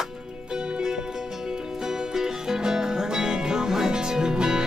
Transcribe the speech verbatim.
(no speech)